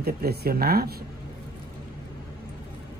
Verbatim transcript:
de presionar.